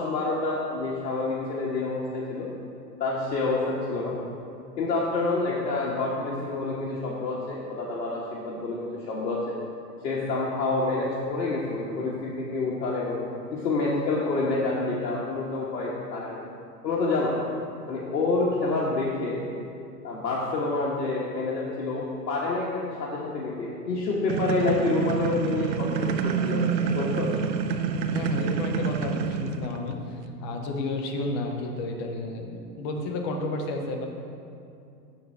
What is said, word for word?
বারোটা যে স্বাভাবিক ছেলে যে অবস্থায় ছিল তার সে অবস্থা ছিল না। কিন্তু আফটার অল একটা গড ব্লেসিং বলে কিছু শব্দ আছে, খোদা তাআলার আশীর্বাদ বলে কিছু শব্দ আছে। সে সামহাও ম্যানেজ করে গেছে ওই পরিস্থিতি থেকে উঠার এবং কিছু ম্যাজিক্যাল করে দেখার, যেটা উন্নত উপায় থাকে না। তোমরা তো জানো, মানে ওর খেলা দেখে আহ, বার্সেলোনার যে ম্যানেজার ছিল ও পারে না এটাকে সাথে সাথে নিতে, টিস্যু পেপারে নাকি রুমালের মধ্যে নিয়ে সব কিছু করছিল। বুঝছো? হ্যাঁ হ্যাঁ, এরকম একটা কথা শুনছিলাম আমি। আহ, যদিও শিওর না, কিন্তু এটা নিয়ে বলছি তো কন্ট্রোভার্সি আছে এখন।